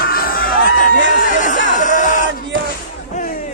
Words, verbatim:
Yes, yes, yes.